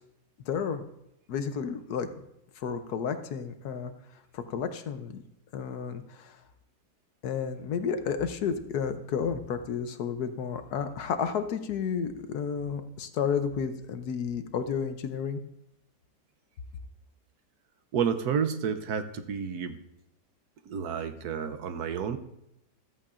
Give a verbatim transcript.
They're basically like for collecting, uh, for collection. Uh, and maybe I, I should uh, go and practice a little bit more. Uh, how, how did you uh, started with the audio engineering? Well, at first it had to be like uh, on my own.